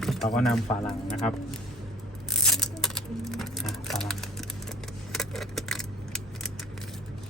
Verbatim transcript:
เราก็นำฝาหลังนะครับฝาหลัง